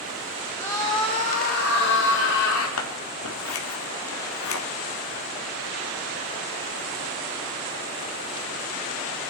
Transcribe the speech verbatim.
(no speech)